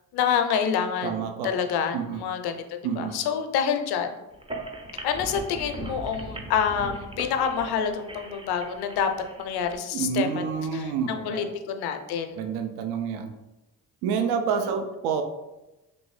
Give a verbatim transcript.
Tama nangangailangan po, talaga ng mm. mga ganito, 'di ba? Mm. So, dahil diyan, ano sa tingin mo ang ang pinakamahalagang pagbabago na dapat mangyari sa sistema ng Hmm. pulitiko natin? Gandang tanong 'yan. May nabasa po